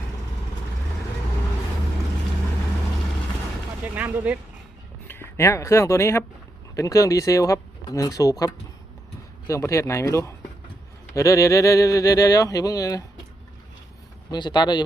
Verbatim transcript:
มาเช็คน้ำดูดินี่ฮะเครื่องตัวนี้ครับเป็นเครื่องดีเซลครับหนึ่งสูบครับเครื่องประเทศไหนไม่รู้เดี๋ยวเดี๋ยวเดี๋ยวเดี๋ยวเดี๋ยวเดี๋ยวเดี๋ยวอย่าเพิ่งเพิ่งสตาร์ทเลย